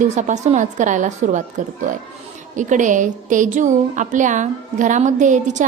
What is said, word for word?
दिवसापासूनच करायला सुरुवात करतोय. इकडे तेजू आपल्या घरामध्ये तिच्या